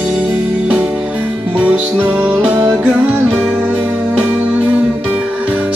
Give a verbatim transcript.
musnahlah